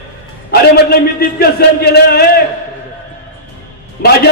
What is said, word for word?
अरे म्हटलं मी तितकं सहन केलं आहे. माझ्या